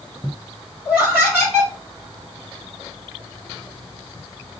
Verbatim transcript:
(no speech)